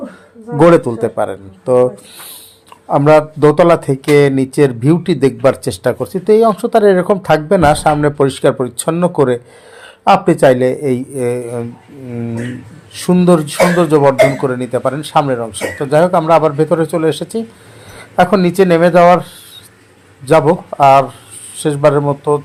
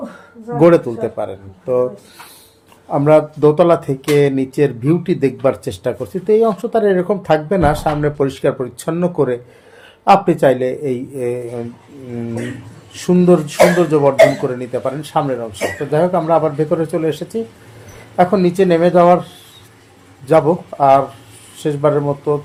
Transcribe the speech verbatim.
গড়ে তুলতে পারেন। তো আমরা দোতলা থেকে নিচের ভিউটি দেখবার চেষ্টা করছি। তো এই অংশ তার এরকম থাকবে না, সামনে পরিষ্কার পরিচ্ছন্ন করে আপনি চাইলে এই সুন্দর সৌন্দর্য বর্ধন করে নিতে পারেন সামনের অংশ। তো যাই হোক, আমরা আবার ভেতরে চলে এসেছি, এখন নিচে নেমে যাওয়ার যাব আর শেষবারের মতো